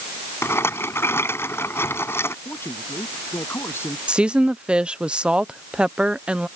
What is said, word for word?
Fortunately, their course in- Season the fish with salt, pepper, and